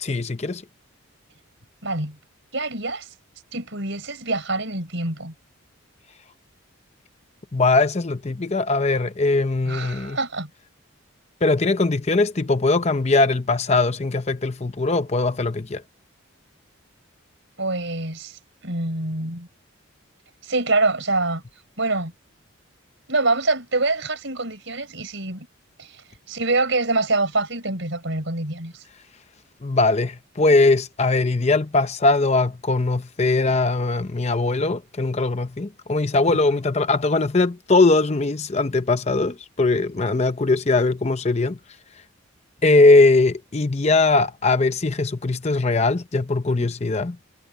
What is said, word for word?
Sí, si quieres, sí. Vale. ¿Qué harías si pudieses viajar en el tiempo? Va, esa es la típica. A ver, em, pero tiene condiciones tipo, ¿puedo cambiar el pasado sin que afecte el futuro o puedo hacer lo que quiera? Pues... mm, sí, claro, o sea, bueno, no, vamos a, te voy a dejar sin condiciones y si, si veo que es demasiado fácil, te empiezo a poner condiciones. Vale, pues a ver, iría al pasado a conocer a mi abuelo, que nunca lo conocí, o mis abuelos, o mi tatara- a to- conocer a todos mis antepasados, porque me, da me da curiosidad de ver cómo serían. Eh, iría a ver si Jesucristo es real, ya por curiosidad.